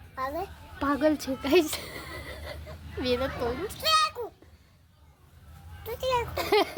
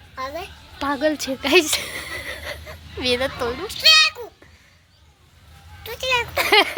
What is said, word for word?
પાગલ છે ગાઈસ. વેદ તોડું